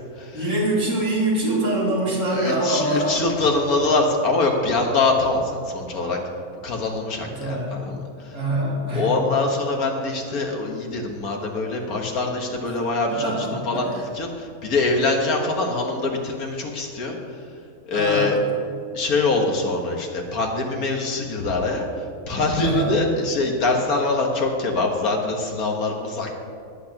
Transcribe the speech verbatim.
Yine üç yıl iyi, üç yıl tanımlamışlar ya. üç yıl tanımladılar ama yok, bir anda atamazsın sonuç olarak. Kazanılmış hak yani. O ondan sonra ben de işte iyi dedim, madem öyle başlarda işte böyle bayağı bir çalıştım falan ilk yıl. Bir de evleneceğim falan, hanım da bitirmemi çok istiyor. Ee, şey oldu sonra işte pandemi mevzusu girdi araya. Pandemide şey dersler falan çok kebap, zaten sınavlar uzak